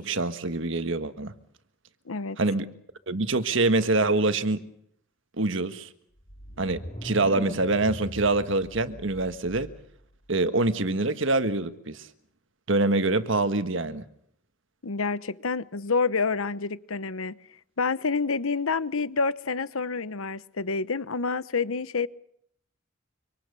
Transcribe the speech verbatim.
şanslı gibi geliyor bana. Evet. Hani bir- birçok şeye mesela ulaşım ucuz. Hani kiralar mesela ben en son kirada kalırken üniversitede e, on iki bin lira kira veriyorduk biz. Döneme göre pahalıydı yani. Gerçekten zor bir öğrencilik dönemi. Ben senin dediğinden bir dört sene sonra üniversitedeydim ama söylediğin şey